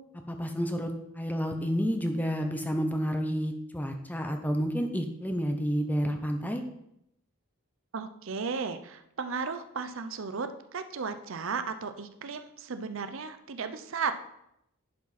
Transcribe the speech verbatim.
Apa pasang surut air laut ini juga bisa mempengaruhi cuaca atau mungkin iklim ya di daerah pantai? Oke, pengaruh pasang surut ke cuaca atau iklim sebenarnya tidak besar.